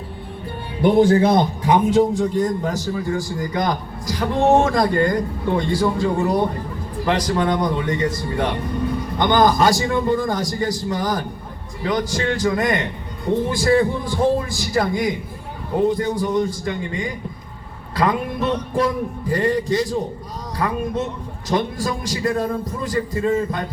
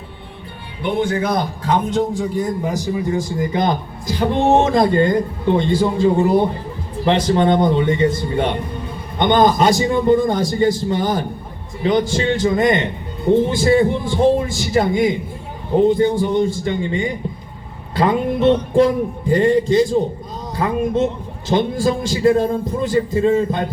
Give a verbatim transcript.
너무 제가 감정적인 말씀을 드렸으니까 차분하게 또 이성적으로 말씀 하나만 올리겠습니다. 아마 아시는 분은 아시겠지만 며칠 전에 오세훈 서울시장이 오세훈 서울시장님이 강북권 대개조 강북 전성시대라는 프로젝트를 발표